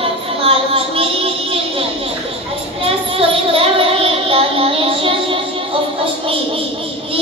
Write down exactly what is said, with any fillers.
Kashmiri children express solidarity with the nation of Kashmir.